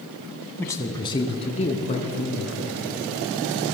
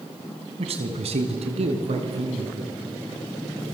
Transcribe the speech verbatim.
which they proceeded to do quite frequently.